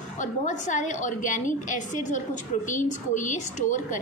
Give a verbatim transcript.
और बहुत सारे ऑर्गेनिक एसिड्स और कुछ प्रोटीन्स को ये स्टोर कर